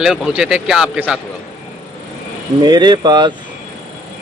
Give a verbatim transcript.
पहुंचे थे, क्या आपके साथ हुआ? मेरे पास